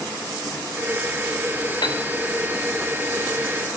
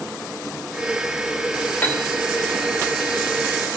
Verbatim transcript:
(no speech)